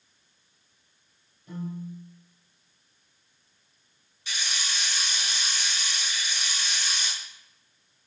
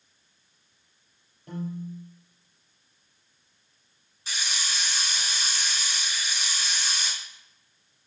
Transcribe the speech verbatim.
(no speech)